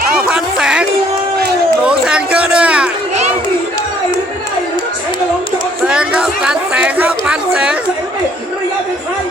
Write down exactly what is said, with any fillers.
เอาพันแสงโหแสงเยอะเลยอ่ะแสงครับพันแสงครับพันแสงระยะเป็นใคร